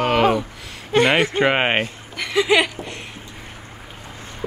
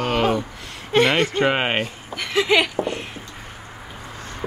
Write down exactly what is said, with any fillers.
Oh, nice try.